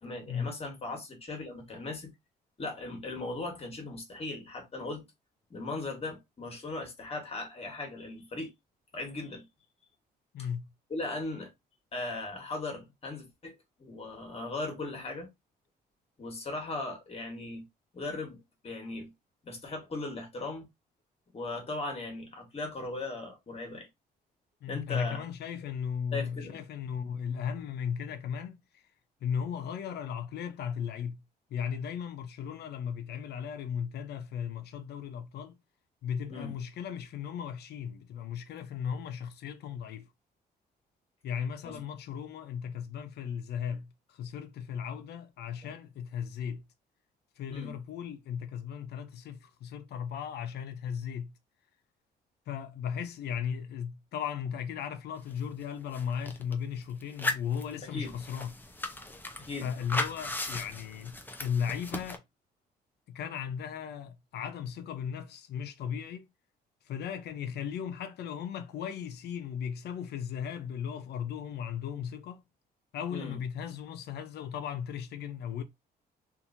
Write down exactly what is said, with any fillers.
تمام، يعني مثلا في عصر تشافي لما كان ماسك، لا الموضوع كان شبه مستحيل. حتى انا قلت بالمنظر ده برشلونه استحاله تحقق اي حاجه لان الفريق ضعيف جدا. مم. الى ان آه، حضر هانز فليك وغير كل حاجه. والصراحه يعني مدرب يعني يستحق كل الاحترام، وطبعا يعني عقليه كرويه مرعبه يعني. مم. انت انا كمان شايف انه شايف كده؟ شايف انه الاهم من كده كمان ان هو غير العقليه بتاعت اللعيبه. يعني دايما برشلونه لما بيتعمل عليها ريمونتادا في ماتشات دوري الابطال بتبقى امم مشكله مش في ان هم وحشين، بتبقى مشكله في ان هم شخصيتهم ضعيفه. يعني مثلا مظبوط. ماتش روما انت كسبان في الذهاب خسرت في العوده عشان اتهزيت. في امم ليفربول انت كسبان ثلاثة صفر خسرت أربعة عشان اتهزيت. فبحس يعني طبعا انت اكيد عارف لقطه جوردي ألبا لما عايش ما بين الشوطين وهو لسه مش اكيد خسران. اكيد. فاللي هو يعني اللعيبه كان عندها عدم ثقه بالنفس مش طبيعي. فده كان يخليهم حتى لو هم كويسين وبيكسبوا في الذهاب اللي هو في ارضهم وعندهم ثقه، اول لما امم بيتهزوا نص هزه. وطبعا تير شتيجن او